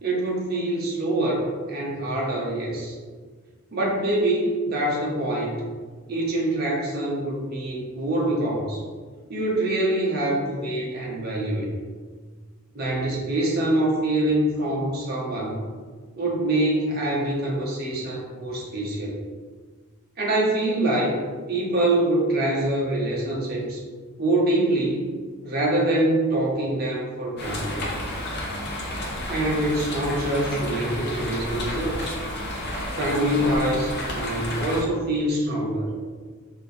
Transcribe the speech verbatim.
It would feel slower and harder, yes. But maybe that's the point. Each interaction would mean more because you would really have to wait and value it. The anticipation of hearing from someone would make every conversation more special. And I feel like people would treasure relationships more deeply rather than talking them for granted. And it's not just romantic relationships, family ties, and also feel stronger.